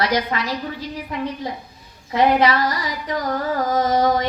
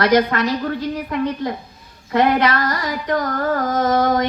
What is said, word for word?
माझ्या साने गुरुजींनी सांगितलं खरा तो